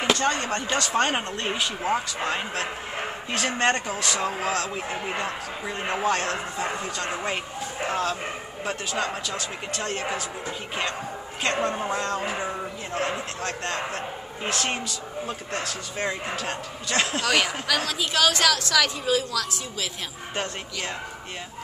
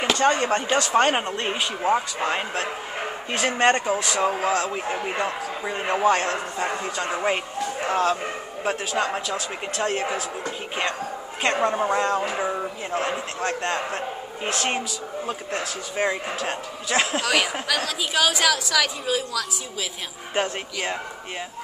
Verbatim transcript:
can tell you about, he does fine on a leash, he walks fine, but he's in medical, so uh, we, we don't really know why, other than the fact that he's underweight. Um, but there's not much else we can tell you because he can't can't run him around or, you know, anything like that. But he seems, look at this, he's very content. Oh yeah, and when he goes outside, he really wants you with him. Does he? Yeah, yeah. yeah.